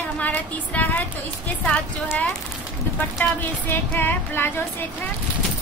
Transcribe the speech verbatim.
हमारा तीसरा है, तो इसके साथ जो है दुपट्टा भी सेट है, प्लाजो सेट है।